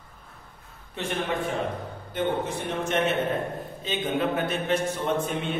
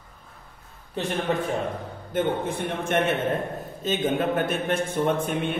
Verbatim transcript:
question number चार देखो, question number चार क्या कह रहा है, एक घन का प्रत्येक पृष्ठ सौ वर्ग सेमी है